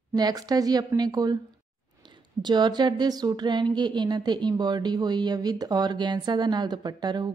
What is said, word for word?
Next ਹੈ ਜੀ ਆਪਣੇ ਕੋਲ ਜਾਰਜਟ ਦੇ ਸੂਟ ਰਹਿਣਗੇ। ਇਹਨਾਂ ਤੇ ਇੰਬੋਰਡਰੀ ਹੋਈ ਆ ਵਿਦ ਔਰਗੈਂਜ਼ਾ ਦਾ ਨਾਲ ਦੁਪੱਟਾ ਰਹੂਗਾ।